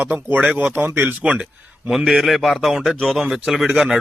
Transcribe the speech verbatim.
మొత్తం కోడే కోతామని తెలుసుకోండి. ముందు ఏర్లై పారుతా ఉంటే జూదం విచ్చలవిడిగా